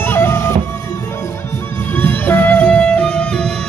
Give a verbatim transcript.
(no speech)